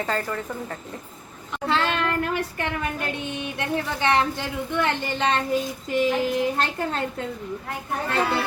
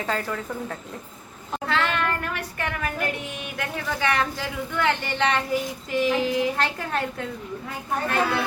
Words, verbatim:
काय टोळे करून टाकले. हाय नमस्कार मंडळी. तर हे बघा आमच्या ऋतू आलेला आहे इथे. हाय कर हाय कर हाय कर